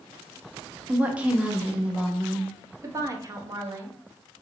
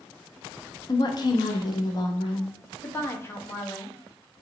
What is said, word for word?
And what came out of it in the long run? Goodbye, Count Marlanx.